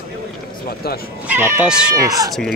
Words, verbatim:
سبعطاش سبعطاش ونص.